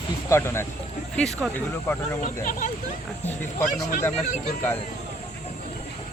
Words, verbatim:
Fish cotton আছে, fish cotton, এগুলো কটনের মধ্যে আছে। ফিশ কটনের মধ্যে আপনার সুতোর কাজ আছে।